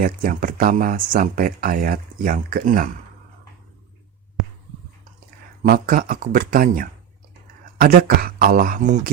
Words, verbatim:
ayat yang pertama sampai ayat yang keenam. Maka aku bertanya, adakah Allah mungkin